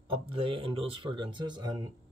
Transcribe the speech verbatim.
up there in those fragrances, and